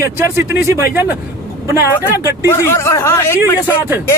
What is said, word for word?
Catcher सी इतनी सी भाईजान बना के ना गट्टी सी रखी हुई है साथ।